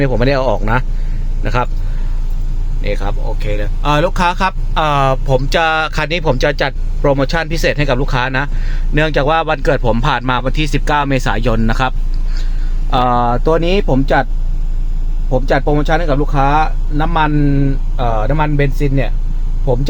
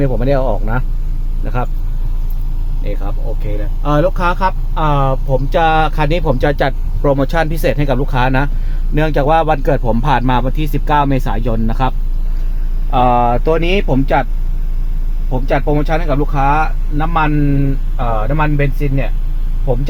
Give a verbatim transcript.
นี่ผมไม่ได้เอาออกนะนะครับนี่ครับโอเคเลยเอ่อลูกค้าครับเอ่อผมจะคันนี้ผมจะจัดโปรโมชั่นพิเศษให้กับลูกค้านะเนื่องจากว่าวันเกิดผมผ่านมาวันที่สิบเก้าเมษายนนะครับเอ่อตัวนี้ผมจัดผมจัดโปรโมชั่นให้กับลูกค้าน้ำมันเอ่อน้ำมันเบนซินเนี่ยผม